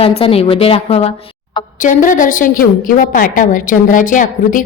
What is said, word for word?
फळांचा नैवेद्य दाखवावा. चंद्रदर्शन घेऊन किंवा पाटावर चंद्राची आकृती